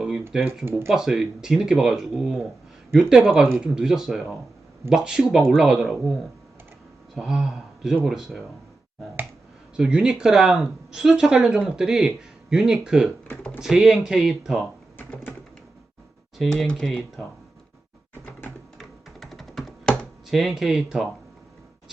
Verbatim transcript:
내가 좀 못 봤어요. 뒤늦게 봐가지고 요때 봐가지고 좀 늦었어요. 막 치고 막 올라가더라고. 그래서 아 늦어버렸어요. 어. 그래서 유니크랑 수소차 관련 종목들이 유니크, 제이엔케이 히터, 제이엔케이 히터, 제이엔케이 히터